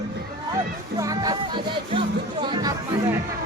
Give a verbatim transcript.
કૂતરો આકાશમાં જાય છે, કૂતરો આકાશમાં જાય.